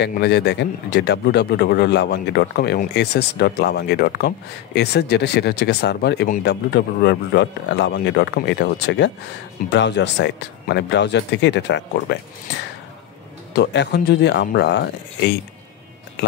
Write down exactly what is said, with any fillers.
Tag ম্যানেজারে দেখেন যে W W W dot লাভাঙ্গি dot com এবং S S dot লাভাঙ্গি dot com. S S যেটা সেটা হচ্ছে গিয়ে সার্ভার এবং W W W dot লাভাঙ্গি dot com এটা হচ্ছে গিয়ে ব্রাউজার সাইট, মানে ব্রাউজার থেকে এটা ট্র্যাক করবে। তো এখন যদি আমরা এই